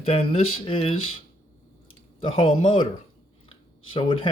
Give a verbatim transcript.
Then this is the whole motor. So it has